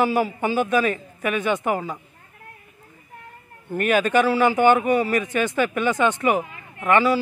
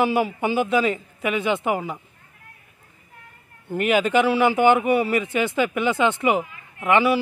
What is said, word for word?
ఆనందం పొందొద్దని తెలియజేస్తూ ఉన్నా. మీ అధికారం ఉన్నంత వరకు మీరు చేస్తే పిల్ల శాస్త్రలో రానున్న